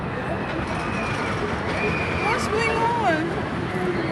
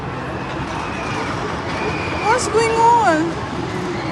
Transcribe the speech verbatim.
What's going on?